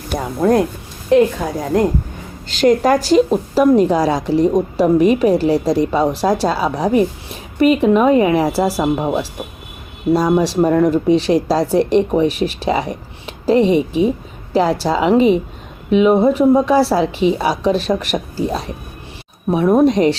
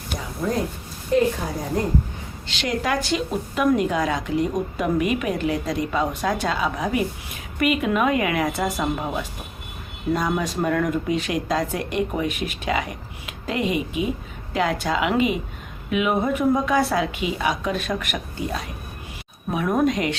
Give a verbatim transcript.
त्यामुळे एखाद्याने शेताची उत्तम निगा राखली, उत्तम बी पेरले तरी पावसाच्या अभावी पीक न येण्याचा संभव असतो. नामस्मरणरूपी शेताचे एक वैशिष्ट्य आहे, ते हे की त्याच्या अंगी लोहचुंबकासारखी आकर्षक शक्ती आहे. म्हणून हे